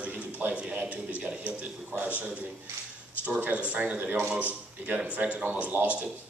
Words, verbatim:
He could play if he had to, but he's got a hip that requires surgery. Stork has a finger that he almost, he got infected, almost lost it.